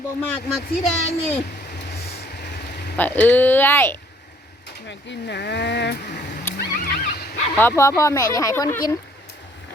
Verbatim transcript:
บ่หมากหมากสีแดงนี่ปะเอ้ยมากินนะพอพอพ่อแม่อย่าให้คนกิน